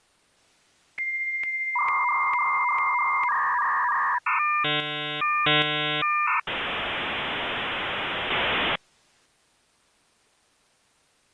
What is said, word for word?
(no speech)